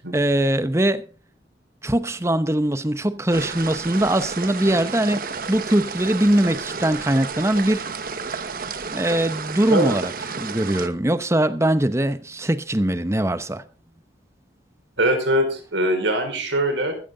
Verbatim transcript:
Ee, ve çok sulandırılmasını, çok karıştırılmasını da aslında bir yerde hani bu kültürleri bilmemekten kaynaklanan bir e, durum Evet. olarak görüyorum. Yoksa bence de sek içilmeli ne varsa. Evet, evet. Ee, yani şöyle.